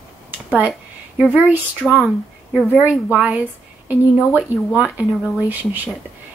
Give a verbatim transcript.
But you're very strong, you're very wise, and you know what you want in a relationship.